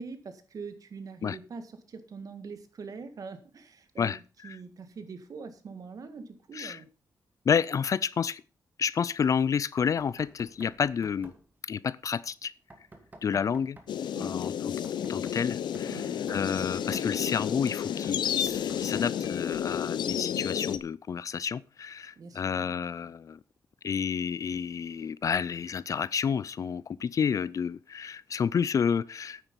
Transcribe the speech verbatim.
parce que tu n'arrivais Ouais. pas à sortir ton anglais scolaire, heu, Ouais. qui t'a fait défaut à ce moment-là, du coup, heu? Beh, en fait, je pense que je pense que l'anglais scolaire, en fait, il y a pas de il y a pas de pratique de la langue en tant que en tant que telle, heu, parce que le cerveau, il faut qu'il qu'il s qu'il s'adapte, heu, à des situations de conversation, Bien sûr. heu et et bah, les interactions sont compliquées, heu, de parce qu'en plus, heu